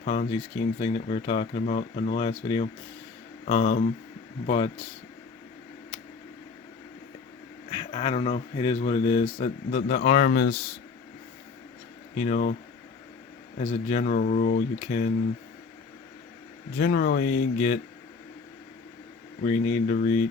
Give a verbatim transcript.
Ponzi scheme thing that we were talking about in the last video. Um, but I don't know. It is what it is. The, the, the ARM is, you know, as a general rule, you can generally get where you need to reach.